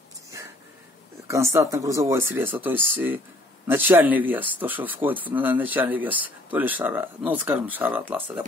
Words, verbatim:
константно-грузовое средство, то есть начальный вес, то, что входит в начальный вес, то ли шара, ну, скажем, шара атласа, да.